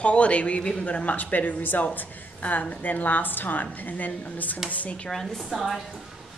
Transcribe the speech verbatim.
quality, we've even got a much better result um, than last time. And then I'm just going to sneak around this side.